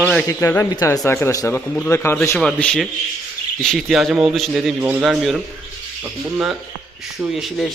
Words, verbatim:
Sonra erkeklerden bir tanesi arkadaşlar. Bakın burada da kardeşi var, dişi. Dişi ihtiyacım olduğu için dediğim gibi onu vermiyorum. Bakın bununla şu yeşil